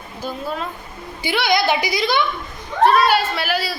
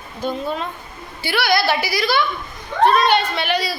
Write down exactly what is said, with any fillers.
దొంగను తిరుగు గట్టి తిరుగు చూడండి గైస్ మెల్ల